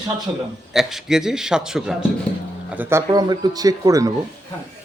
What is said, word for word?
সাতশো গ্রাম এক কেজি সাতশো গ্রাম। আচ্ছা, তারপর আমরা একটু চেক করে নেব।